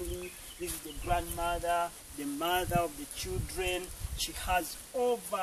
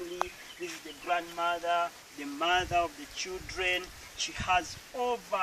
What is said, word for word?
This is the grandmother, the mother of the children. She has over